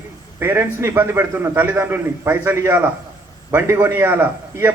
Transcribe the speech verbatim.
పేరెంట్స్ని ఇబ్బంది పెడుతున్న తల్లిదండ్రుల్ని పైసలు ఇవ్వాలా, బండి కొనియాలా, ఇయ్య